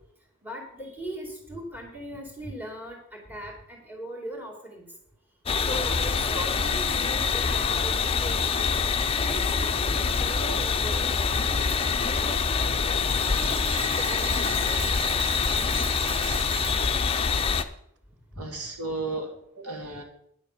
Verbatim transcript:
But the key is to continuously learn, adapt, and evolve your offerings. So it's always use the technology to enhance lives and serve our growing audience. Uh, so, uh,